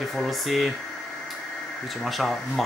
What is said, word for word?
folosi, zicem așa,